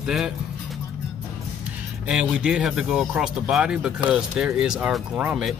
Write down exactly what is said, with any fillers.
that. And we did have to go across the body because there is our grommet